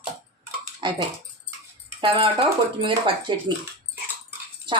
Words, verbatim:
అయిపోయి టమాటో కొత్తిమీర పచ్చి చట్నీ. చా